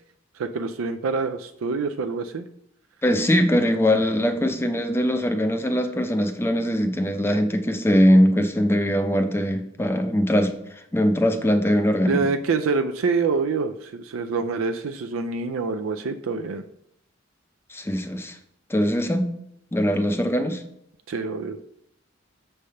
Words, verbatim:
O sea, que lo estudien para estudios o algo así. Pues sí, pero igual la cuestión es de los órganos en las personas que lo necesiten, es la gente que esté en cuestión de vida o muerte para un tras- de un trasplante de un órgano. Tiene que ser, sí, obvio, si se lo merece, si es un niño o algo así, todo bien. Sí, sí. Entonces eso, donar los órganos. Sí, obvio.